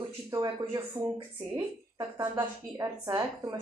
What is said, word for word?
určitou jakože funkci, tak tam dáš I R C, k tomu